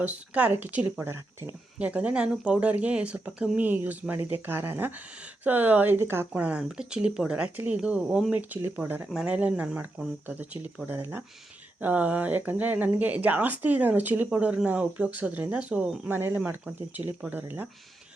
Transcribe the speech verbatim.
ಖಾರಕ್ಕೆ chilli powder ಹಾಕ್ತೀನಿ, ಯಾಕಂದರೆ ನಾನು ಪೌಡರ್ಗೆ ಸ್ವಲ್ಪ ಕಮ್ಮಿ ಯೂಸ್ ಮಾಡಿದ್ದೆ ಖಾರನ. ಸೊ ಇದಕ್ಕೆ ಹಾಕ್ಕೊಳ್ಳೋಣ ಅಂದ್ಬಿಟ್ಟು ಚಿಲ್ಲಿ ಪೌಡರ್. ಆ್ಯಕ್ಚುಲಿ ಇದು ಹೋಮ್ ಮೇಡ್ ಚಿಲ್ಲಿ ಪೌಡರ್, ಮನೆಯಲ್ಲೇ ನಾನು ಮಾಡ್ಕೊಳ್ತದ್ದು ಚಿಲ್ಲಿ ಪೌಡರೆಲ್ಲ. ಯಾಕಂದರೆ ನನಗೆ ಜಾಸ್ತಿ ನಾನು ಚಿಲ್ಲಿ ಪೌಡರ್ನ ಉಪಯೋಗಿಸೋದ್ರಿಂದ ಸೊ ಮನೆಯಲ್ಲೇ ಮಾಡ್ಕೊತೀನಿ ಚಿಲ್ಲಿ ಪೌಡರೆಲ್ಲ.